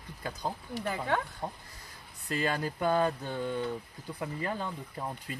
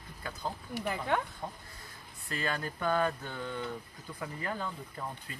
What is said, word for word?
plus de quatre ans. D'accord. C'est un EHPAD plutôt familial, hein, de quarante-huit